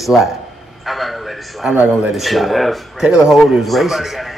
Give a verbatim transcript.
slide. I'm not gonna let it slide. I'm not gonna let it slide. Taylor Holder is racist.